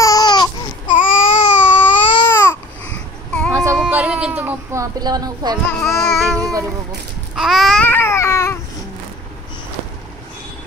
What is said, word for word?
हाँ सब करेंगे किंतु मो पिला मानक खुआ देवी कर